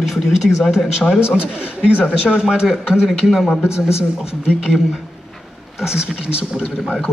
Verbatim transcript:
für die richtige Seite entscheidest. Und wie gesagt, der Sheriff meinte, können Sie den Kindern mal bitte ein bisschen auf den Weg geben, dass es wirklich nicht so gut ist mit dem Alkohol.